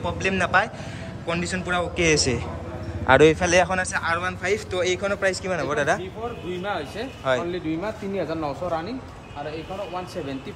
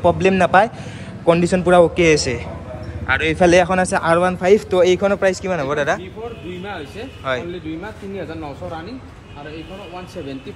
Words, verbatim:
problem নাপায় condition পুৰা ওকে আছে আৰু ইফালে এখন আছে আৰ ওৱান ফাইভ তো এইখনৰ প্ৰাইস কিমান হ'ব দাদা দুই মাহ হৈছে অনলি দুই মাহ তিনি হাজাৰ নশ ৰানিং আৰু এইখনৰ ওৱান ছেভেণ্টি